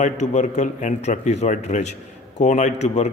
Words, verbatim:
tubercle and trapezoid ridge. Conide tubercle